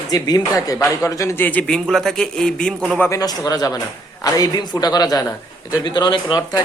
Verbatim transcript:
যে বিম থাকে বাড়ি করার জন্য যে যে বিমগুলো থাকে এই বিম কোনোভাবে নষ্ট করা যাবে না, আর এই বিম ফুটা করা যায় না। এটার ভিতরে অনেক রড থাকে।